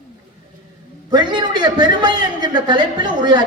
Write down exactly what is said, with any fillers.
பெண்ணினுடைய பெருமை என்கின்ற தலைப்பில் உரையாற்றி